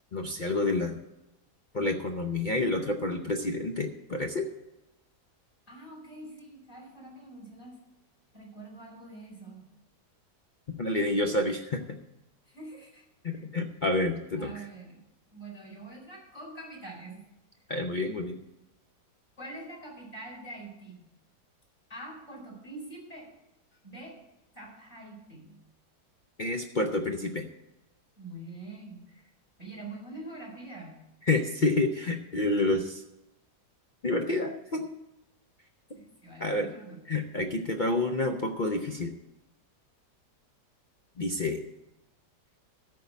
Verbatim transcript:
No sé, algo de la, por la economía y la otra por el presidente, parece. Ah, ok, sí, sabes que ahora que lo mencionas, recuerdo algo de eso. Dale, ni yo sabía. A ver, te A toca. ver, bueno, yo voy a entrar con capitales. A ver, muy bien, muy bien. ¿Cuál es la capital de Haití? A, Puerto Príncipe, B, Cap Haití. Es Puerto Príncipe. Muy bien. Oye, eres muy buena en geografía. Sí, el de los... Divertida. Sí, sí, A vale, ver, continúa. aquí te va una un poco difícil. Dice,